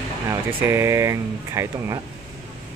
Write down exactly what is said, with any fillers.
好，就先开动了。